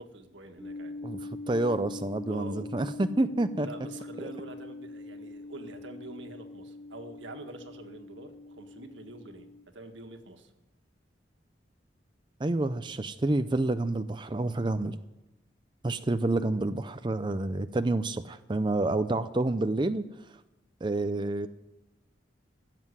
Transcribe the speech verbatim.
في اسبوعين هناك عادي. في الطيارة أصلا قبل ما أنزل. اه. لا بس خلينا نقول هتعمل بي... يعني قول لي هتعمل بيهم ايه هنا في مصر، او يا عم بلاش عشرة مليون دولار، خمسمائة مليون جنيه هتعمل بيهم ايه في مصر؟ أيوة، هش- هشتري فيلا جنب البحر أول حاجة أعملها. هشتري فيلا جنب البحر، آه، تاني يوم الصبح فاهم، أودعتهم بالليل. آه،